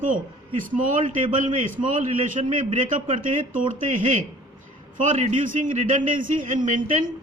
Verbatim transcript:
को small table में, small relation में ब्रेकअप करते हैं, तोड़ते हैं, for reducing redundancy and maintain